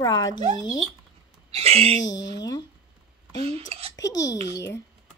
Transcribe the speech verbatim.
Froggy, me, and Piggy.